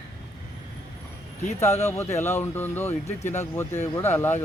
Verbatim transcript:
tea తాగకపోతే ఎలా ఉంటుందో, ఇడ్లీ తినకపోతే కూడా అలాగే